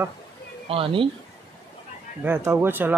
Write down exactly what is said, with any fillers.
पानी बहता हुआ चला